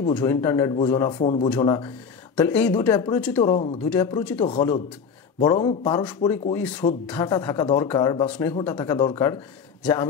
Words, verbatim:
বুঝো, ইন্টারনেট বুঝো না, ফোন বুঝো না। তাহলে এই দুইটা অ্যাপ্রোচই তো রং, দুইটা অ্যাপ্রোচই তো গলত। বরং পারস্পরিক ওই শ্রদ্ধাটা থাকা দরকার বা স্নেহটা থাকা দরকার যে আমি